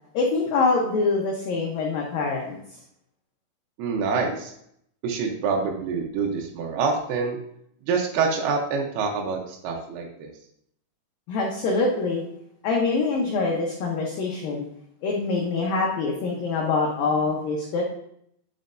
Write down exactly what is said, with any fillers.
I think I'll do the same with my parents. Mm, nice. We should probably do this more often. Just catch up and talk about stuff like this. Absolutely. I really enjoyed this conversation. It made me happy thinking about all this good.